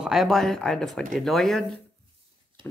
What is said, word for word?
Noch einmal eine von den neuen.